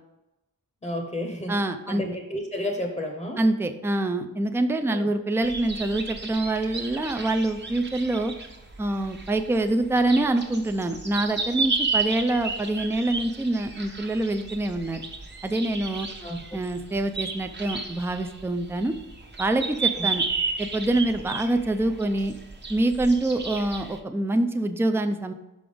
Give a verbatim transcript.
Okay. ఆ! అంటే అన్ మీరు టీచర్‌గా చెప్పడమా? అంతే. ఆ! ఎందుకంటే నలుగురు పిల్లలకి నేను చదువు చెప్పడం వల్ల వాళ్ళు ఫ్యూచర్‌లో ఆహ్, పైకి ఎదుగుతారనే అనుకుంటున్నాను. నా దగ్గర నుంచి పదేళ్ల, పదిహేను ఏళ్ల నుంచి న పిల్లలు వెళ్తూనే ఉన్నారు. అదే నేను ఓకే. ఆహ్, సేవ చేసినట్టే భావిస్తూ ఉంటాను. వాళ్ళకి చెప్తాను. రేపొద్దున మీరు బాగా చదువుకొని మీకంటూ ఆహ్, ఒక మంచి ఉద్యోగాన్ని సం